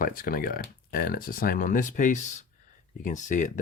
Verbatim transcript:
plate's going to go. And it's the same on this piece. You can see it